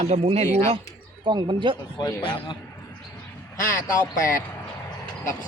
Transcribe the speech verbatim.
จะหมุนให้ดูเนาะกล้องมันเยอะค่อยไปห้าเก้าแปดกับ